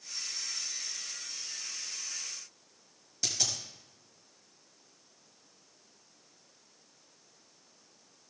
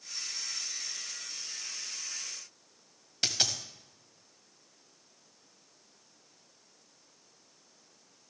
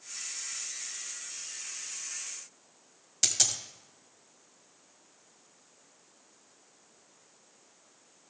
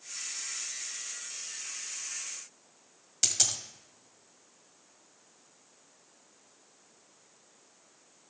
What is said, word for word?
(no speech)